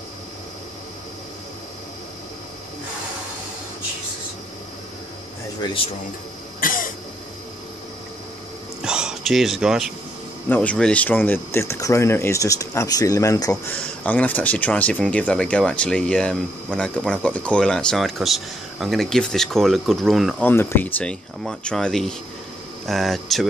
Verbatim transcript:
Jesus, that is really strong. Oh, Jesus, guys, that was really strong. The, the, the Corona is just absolutely mental. I'm gonna have to actually try and see if I can give that a go. Actually, um, when I got, when I've got the coil outside, because I'm gonna give this coil a good run on the P T. I might try the uh, two